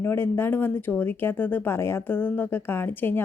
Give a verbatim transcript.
എന്നോട് എന്താണ് വന്ന് ചോദിക്കാത്തത് പറയാത്തതെന്നൊക്കെ കാണിച്ചു കഴിഞ്ഞാൽ